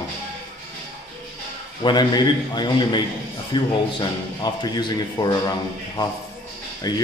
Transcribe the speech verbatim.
When I made it, I only made a few holes, and after using it for around half